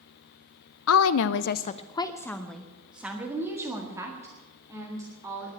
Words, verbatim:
All I know is I slept quite soundly, sounder than usual, in fact, and all